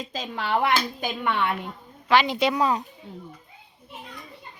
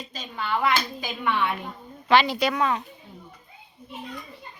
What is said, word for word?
เต็มหม้อว่าเต็มหม้อนี่วันนี้เต็มหม้อ